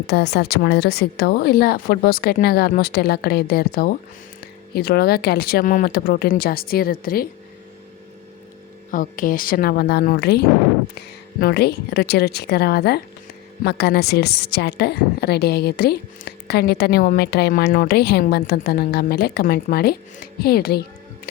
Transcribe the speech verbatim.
ಅಂತ ಸರ್ಚ್ ಮಾಡಿದ್ರೆ ಸಿಗ್ತಾವೆ. ಇಲ್ಲ ಫುಡ್ ಬಾಸ್ಕೆಟ್ನಾಗ ಆಲ್ಮೋಸ್ಟ್ ಎಲ್ಲ ಕಡೆ ಇದ್ದೇ ಇರ್ತಾವೆ. ಇದ್ರೊಳಗೆ ಕ್ಯಾಲ್ಶಿಯಮ್ಮು ಮತ್ತು ಪ್ರೋಟೀನ್ ಜಾಸ್ತಿ ಇರುತ್ತೆ ರೀ. ಓಕೆ, ಎಷ್ಟು ಚೆನ್ನಾಗಿ ಬಂದಾವೆ ನೋಡಿರಿ. ನೋಡಿರಿ, ರುಚಿ ರುಚಿಕರವಾದ ಮಖಾನ ಸೀಡ್ಸ್ ಚಾಟ್ ರೆಡಿ ಆಗೈತೆ ರೀ. ಖಂಡಿತ ನೀವು ಒಮ್ಮೆ ಟ್ರೈ ಮಾಡಿ ನೋಡಿರಿ, ಹೆಂಗೆ ಬಂತಂತ ನಂಗೆ ಆಮೇಲೆ ಕಮೆಂಟ್ ಮಾಡಿ ಹೇಳ್ರಿ.